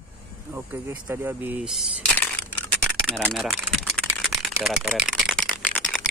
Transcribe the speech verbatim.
Oke guys, tadi habis merah-merah coret-coret